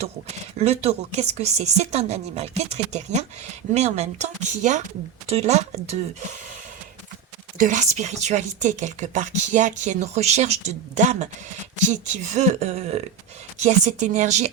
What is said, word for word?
taureau. Le taureau, qu'est-ce que c'est? C'est un animal qui est très terrien, mais en même temps qui a de la, de, de la spiritualité quelque part, qui a, qui a une recherche de d'âme, qui, qui veut, euh, qui a cette énergie